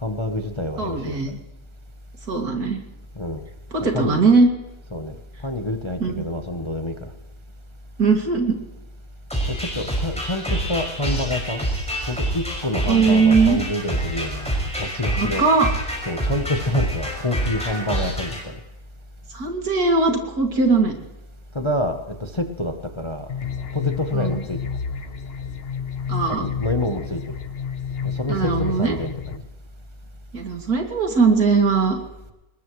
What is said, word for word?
ハンバーグ自体はそうね。そうだね。うん。ポテトがね。そうね。パンにグルテン入ってるけど、まあそんなどうでもいいから。うん。ちょっとちゃんとしたハンバーガー屋さん、ほんといっこのハンバーガーさんじゅうえんぐらいするような、高っ。そう、ちゃんとしたなんか高級ハンバーガー屋さんでしたね。さんぜんえんは高級だね。ただ、えっと、セットだったから、ポテトフライもついてます。ああ。飲み物もついてる。そのセットでさんぜんえんって感じ。いやでもそれでもさんぜんえんは